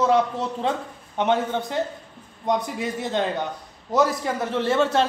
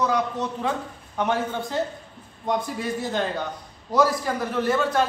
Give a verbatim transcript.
और आपको तुरंत हमारी तरफ से वापसी भेज दिया जाएगा। और इसके अंदर जो लेबर चार्ज